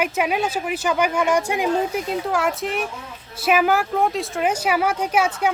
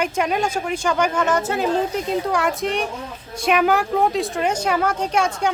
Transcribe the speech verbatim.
Channel আশা করি সবাই ভালো আছেন। এই মুহূর্তে কিন্তু আছি শ্যামা ক্লথ স্টোরে। শ্যামা থেকে আজকে